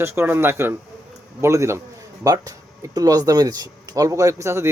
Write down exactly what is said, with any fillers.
বিশ্বাস করেন না করেন বলে দিলাম, বাট একটু লস দামে দিচ্ছি, অল্প কয়েক পিস আছে।